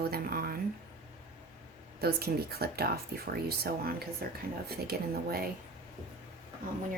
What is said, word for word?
sew them on. Those can be clipped off before you sew on because they're kind of, they get in the way. Um, when you're